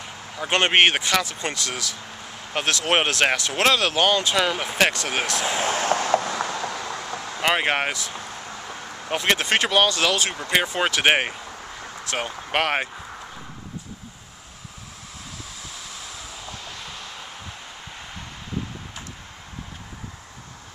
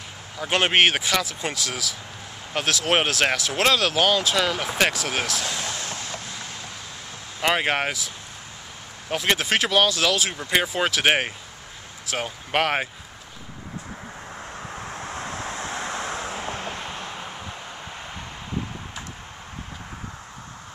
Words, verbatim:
are going to be the consequences of this oil disaster? What are the long-term effects of this? Alright guys, don't forget the future belongs to those who prepare for it today. So, bye.